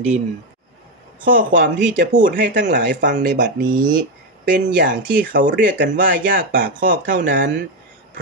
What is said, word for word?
ดินข้อความที่จะพูดให้ทั้งหลายฟังในบัดนี้เป็นอย่างที่เขาเรียกกันว่ายากปากคอกเท่านั้น